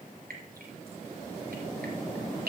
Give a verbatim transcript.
(no speech)